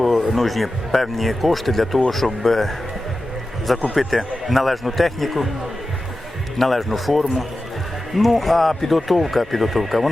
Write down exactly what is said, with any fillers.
Нужні певні кошти для того, щоб закупити належну техніку, належну форму. Ну, а підготовка, підготовка,